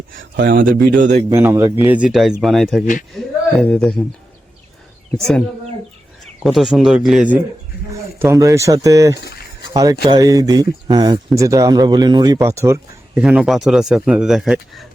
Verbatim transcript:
হয় আমাদের ভিডিও দেখবেন, আমরা গ্লেজি টাইলস বানাই থাকি। এই যে দেখেন, দেখছেন কত সুন্দর গ্লেজি। তো আমরা এর সাথে আরেকটা এই দিই, যেটা আমরা বলি নুড়ি পাথর। এখানেও পাথর আছে, আপনাদের দেখাই।